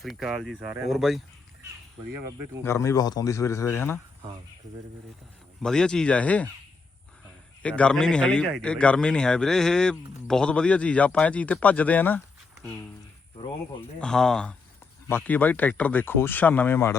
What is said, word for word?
ਸ੍ਰੀ ਅਕਾਲ ਜੀ ਸਾਰਿਆਂ ਨੂੰ। ਹੋਰ ਬਾਈ ਵਧੀਆ ਬਾਬੇ ਤੂੰ? ਗਰਮੀ ਬਹੁਤ ਆਉਂਦੀ ਸਵੇਰੇ ਸਵੇਰੇ ਹਨਾ। ਹਾਂ ਸਵੇਰੇ ਸਵੇਰੇ ਤਾਂ ਵਧੀਆ ਚੀਜ਼ ਆ ਇਹ। ਇਹ ਗਰਮੀ ਨਹੀਂ ਹੈਗੀ, ਇਹ ਗਰਮੀ ਨਹੀਂ ਹੈ ਵੀਰੇ, ਇਹ ਬਹੁਤ ਵਧੀਆ ਚੀਜ਼ ਆ। ਆਪਾਂ ਇਹ ਚੀਜ਼ ਤੇ ਭੱਜਦੇ ਆ ਨਾ, ਰੋਮ ਖੋਲਦੇ ਆ। ਹਾਂ ਬਾਕੀ ਬਾਈ ਟਰੈਕਟਰ ਦੇਖੋ ਛਿਆਨਵੇਂ ਮਾਡਲ